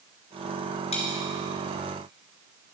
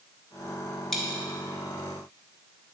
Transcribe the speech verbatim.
(no speech)